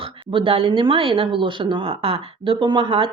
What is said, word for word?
бо далі немає наголошеного А, допомагати